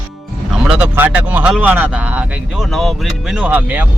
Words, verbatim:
હમણાં તો ફાટકમાં હલવાના હતા. આ કઈક જો નવો બ્રિજ બન્યો. હા મેપ